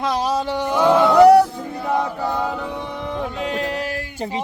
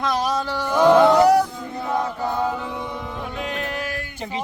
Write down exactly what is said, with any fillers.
ਹਾਲ।